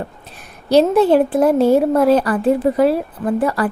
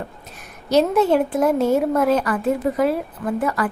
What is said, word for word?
எந்த இடத்துல நேர்மறை அதிர்வுகள் வந்து